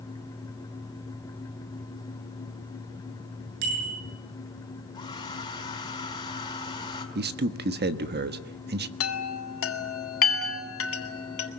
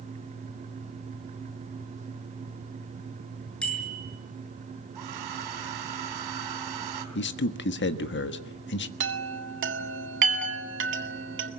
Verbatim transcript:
He stooped his head to hers, and she...